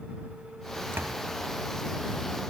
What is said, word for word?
(no speech)